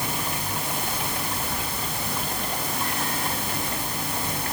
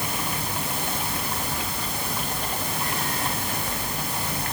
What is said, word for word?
(no speech)